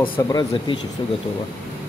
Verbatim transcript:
Собрать, запечь, и все готово.